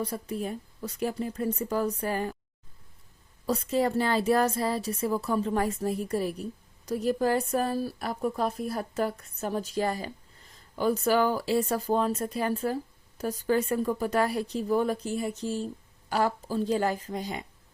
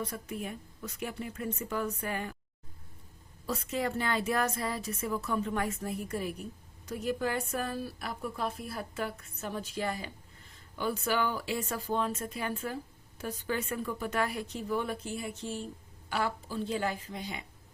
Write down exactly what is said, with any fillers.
हो सकती है, उसके अपने प्रिंसिपल्स हैं, उसके अपने आइडियाज़ हैं जिसे वो कॉम्प्रोमाइज़ नहीं करेगी। तो ये पर्सन आपको काफ़ी हद तक समझ गया है। ऑल्सो एस ऑफ वांड्स है कैंसर, तो उस पर्सन को पता है कि वो लकी है कि आप उनके लाइफ में हैं।